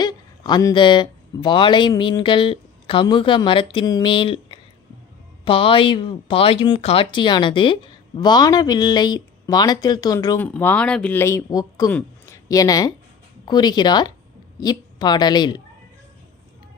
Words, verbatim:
அந்த வாளை மீன்கள் கமுக மரத்தின் மேல் பாய் பாயும் காட்சியானது வானவில்லை வானத்தில் தோன்றும் வானவில்லை ஒக்கும் என கூறுகிறார் இப்பாடலில்.